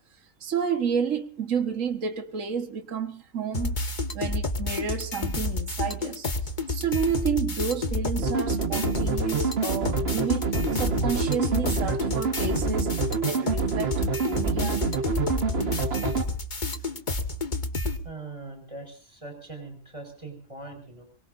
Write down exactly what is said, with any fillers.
So I really do believe that a place becomes home when it mirrors something inside us. So do you think those feelings are spontaneous or do we subconsciously search for places that reflect who we are? Uh, that's such an interesting point, you know.